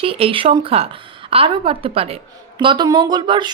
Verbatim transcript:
এই সংখ্যা আরও বাড়তে পারে। গত মঙ্গলবার